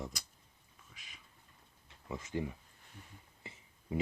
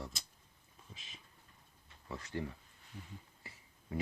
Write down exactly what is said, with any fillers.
Abi. Hoş. Hoş değil mi? Hı hı.